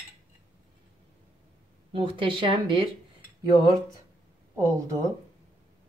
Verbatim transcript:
Muhteşem bir yoğurt oldu.